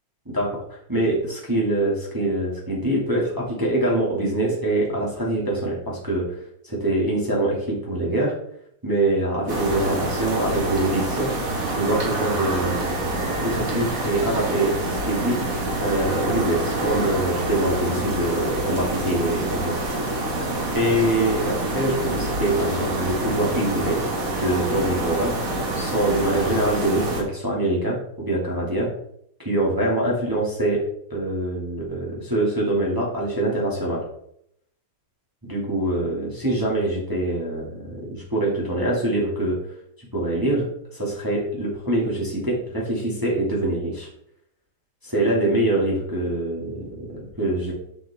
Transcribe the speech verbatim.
D'accord. Mais ce qu'il euh, ce qu'il, ce qu'il dit, il peut être appliqué également au business et à la stratégie personnelle parce que c'était initialement écrit pour les guerres, mais avec les informations, avec les éditions, on doit pouvoir euh, tout et adapter ce qu'il dit euh, au niveau comme euh, je demande aussi de, au marketing et tout ça. Et après, je pense que le pouvoir privé de Donald Trump sont de manière générale des ministres qui sont américains ou bien canadiens qui ont vraiment influencé euh, le- ce, ce domaine-là à l'échelle internationale. Du coup, euh, si jamais j'étais, euh, je pourrais te donner un seul livre que tu pourrais lire, ça serait le premier que j'ai cité, Réfléchissez et devenez riche. C'est l'un des meilleurs livres que, que j'ai